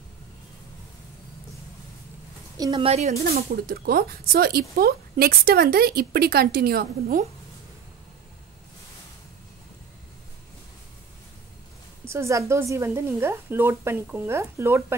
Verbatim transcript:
இந்த மாதிரி வந்து நம்ம கொடுத்துருக்கோம். ஸோ இப்போ நெக்ஸ்ட் வந்து இப்படி கண்டினியூ ஆகணும். ஸோ ஜர்தோசி வந்து நீங்கள் லோட் பண்ணிக்கோங்க. லோட் பண்ணி